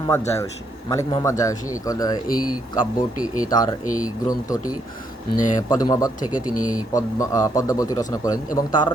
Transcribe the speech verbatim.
মোহাম্মদ জায়সী মালিক মোহাম্মদ জায়সী এই কাব্যটি এই তার এই গ্রন্থটি পদ্মাবত থেকে তিনি পদ্মা পদ্মাবতী রচনা করেন এবং তার